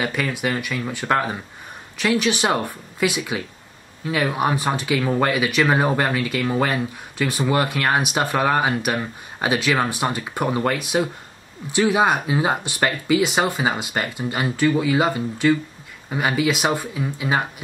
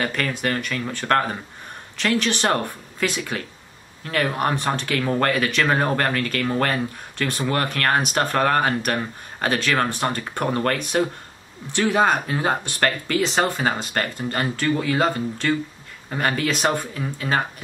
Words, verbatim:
their appearance, they don't change much about them. Change yourself physically. You know, I'm starting to gain more weight at the gym a little bit. I'm need to gain more weight and doing some working out and stuff like that. And um, at the gym, I'm starting to put on the weight. So do that in that respect. Be yourself in that respect, and, and do what you love, and do and, and be yourself in in that.